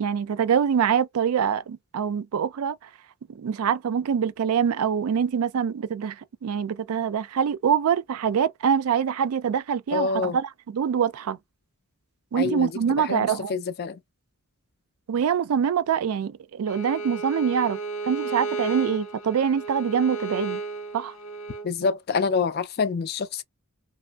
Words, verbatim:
يعني تتجاوزي معاه بطريقة أو بأخرى، مش عارفة ممكن بالكلام، أو إن انتي مثلا بتتدخل يعني بتتدخلي اوفر في حاجات أنا مش عايزة حد يتدخل فيها، وحاطة اه، لها حدود واضحة وانتي ايوه، دي بتبقى مصممة حاجه تعرفي. مستفزه فعلا. وهي مصممة تع... يعني اللي قدامك مصمم يعرف، فانتي مش عارفة تعملي ايه، فطبيعي ان انتي تاخدي جنب وتبعدي. صح. بالظبط، انا لو عارفه ان الشخص